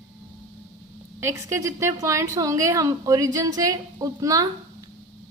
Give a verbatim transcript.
x के जितने points होंगे हम ओरिजिन से उतना